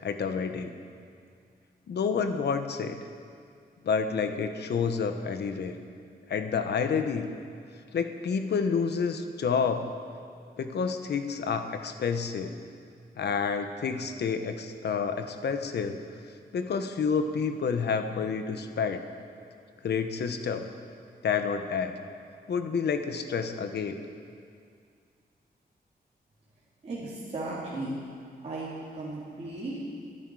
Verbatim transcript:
at a wedding. No one wants it, but like it shows up anyway. At the irony, like people loses job because things are expensive, and things stay ex- uh, expensive because fewer people have money to spend. Great system, ten on ten, would be like stress again. Exactly. I complete